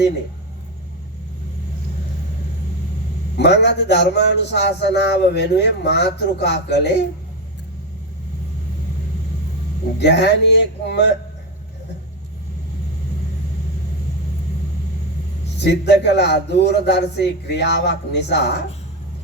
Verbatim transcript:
මම අද ධර්මානුශාසනාව වෙනුවෙන් මාතෘකා කළේ ගැහණියෙක්ම සිද්ධ කළ අදූරදර්ශී ක්‍රියාවක් නිසා